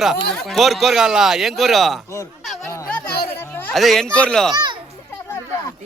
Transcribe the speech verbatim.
కోరు కోరు కావాలా? ఏం కోరు అదే? ఎన్ని కోర్లు?